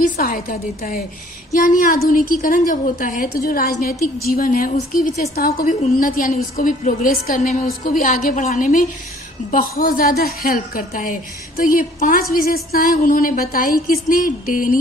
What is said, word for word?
भी सहायता देता है। यानी आधुनिकीकरण जब होता है तो जो राजनीतिक जीवन है उसकी विशेषताओं को भी उन्नत यानी उसको भी प्रोग्रेस करने में, उसको भी आगे बढ़ाने में बहुत ज्यादा हेल्प करता है। तो ये पांच विशेषताएं उन्होंने बताई, किसने? डेनी